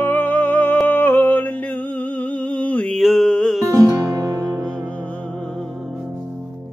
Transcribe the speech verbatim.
Hallelujah.